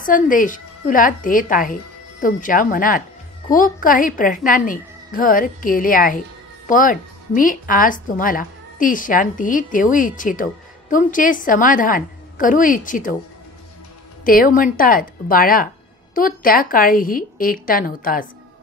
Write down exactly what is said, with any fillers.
संदेश तुला देत आहे. तुमच्या मनात खूप काही प्रश्नांनी घर केले आहे, पण मी आज तुम्हाला ती शांती देऊ इच्छितो, तुमचे समाधान करू इच्छितो. देव म्हणतात, बाळा, तो त्या काळीही एकटा नव्हतास.